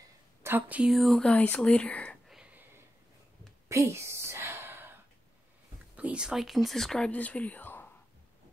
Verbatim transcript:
Talk to you guys later. Peace. Please like and subscribe to this video.